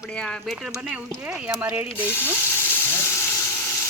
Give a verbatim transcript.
આપણે આ બેટર બનાવ્યું છે એ આમાં રેડી દઈશું.